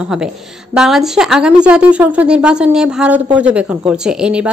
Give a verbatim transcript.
হবে। বাংলাদেশে আগামী জাতীয় সংসদ নির্বাচন নিয়ে ভারত পর্যবেক্ষণ করছে। এই